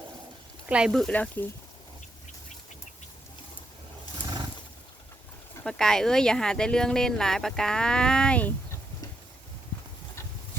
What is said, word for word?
ไกลบึแล้วกี่ปลากายเอ้ยอย่าหาแต่เรื่องเล่นหลายปลากาย